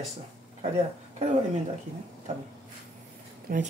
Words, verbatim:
Essa. Cadê a, cadê a emenda aqui, né? Tá bom. Então a gente